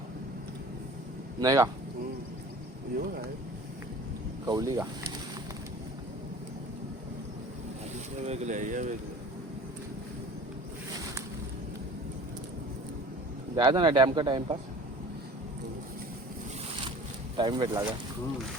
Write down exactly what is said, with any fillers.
नाही का? येऊ काय कवली का? वेगळे या वेगळे जायचं ना डॅम का टाइमपास टाइम भेटला का?